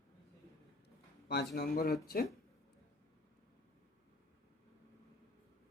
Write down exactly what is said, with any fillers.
পাঁচ নম্বর হচ্ছে